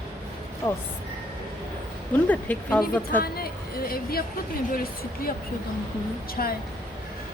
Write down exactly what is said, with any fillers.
Olsun. Bunu da pek fazla... Beni bir tane evde yapıyordum ya, böyle sütlü yapıyordum. Hı-hı. Çay.